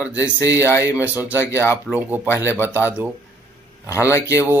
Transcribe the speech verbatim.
और जैसे ही आई मैं सोचा कि आप लोगों को पहले बता दूं। हालांकि वो